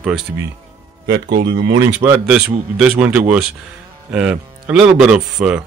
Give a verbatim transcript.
supposed to be that cold in the mornings, but this this winter was uh, a little bit of uh,